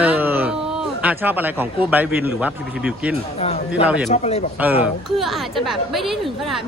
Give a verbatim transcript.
เอออ่ะชอบอะไรของคู่ไบรท์วินหรือว่าพีพีบิลกินที่เราเห็นชอบอะไรแบบเออคืออาจจะแบบไม่ได้ถึงขนาด